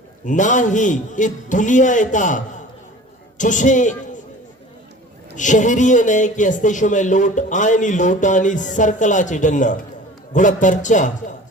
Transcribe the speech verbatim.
ना ही ए दुनिया एता चुशे शहरिये ने कि अस्तेशो में लोट आयनी लोटानी सर्कला चिडन्ना गुड़ा परचा